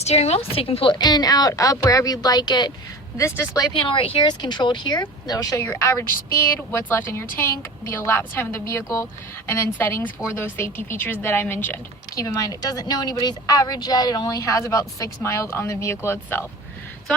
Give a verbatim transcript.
steering wheel, so you can pull it in, out, up, wherever you'd like it. This display panel right here is controlled here. That'll show your average speed, what's left in your tank, the elapsed time of the vehicle, and then settings for those safety features that I mentioned. Keep in mind, it doesn't know anybody's average yet. It only has about six miles on the vehicle itself. So